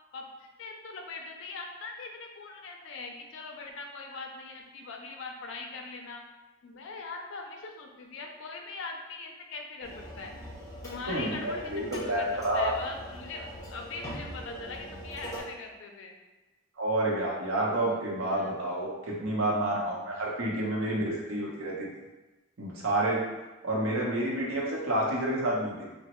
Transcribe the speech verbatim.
Pub फिर तो लपेट देते हैं, अब ना इतने कूल रहते हैं कि चलो बेटा कोई बात नहीं, अगली अगली बार पढ़ाई कर लेना। मैं यार तो हमेशा सोचती थी यार कोई भी आदमी ऐसे कैसे कर सकता है, तुम्हारी गड़बड़ कितनी तो कर मैं सकता है, था। बस मुझे अभी मुझे पता चला कि तुम ये हरकतें करते थे। और क्या यार, तो अब एक बात बताओ, कितनी बार मार खाऊं मैं, हर पीटीएम में मेरी बेइज्जती होती रहती थी सारे। और मेरे मेरी पीटीएम सिर्फ क्लास टीचर के साथ नहीं होती थी,